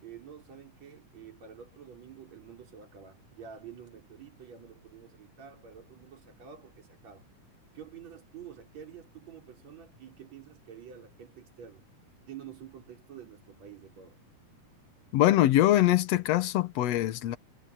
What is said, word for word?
eh, no, ¿saben qué? Eh, para el otro domingo el mundo se va a acabar. Ya viene un meteorito, ya no lo podemos evitar, para el otro mundo se acaba porque se acaba. ¿Qué opinas tú? O sea, ¿qué harías tú como persona y qué piensas que haría la gente externa? Yéndonos un contexto de nuestro país, de Ecuador. Bueno, yo en este caso, pues la